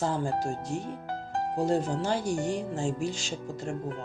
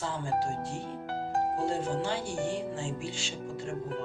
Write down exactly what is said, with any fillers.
саме тоді, коли вона її найбільше потребувала.